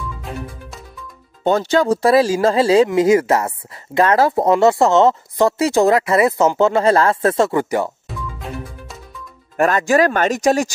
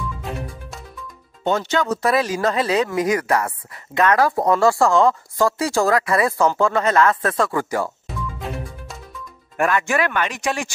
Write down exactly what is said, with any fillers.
पंचभूतरे लीन हेले मिहिर दास। Guard of honour सह सती चौरा ठारे संपन्न हेला शेषकृत्य। राज्य में माड़ी चली